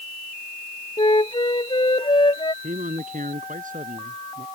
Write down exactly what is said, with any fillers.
Came on the cairn quite suddenly.